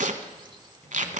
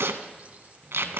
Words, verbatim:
(no speech)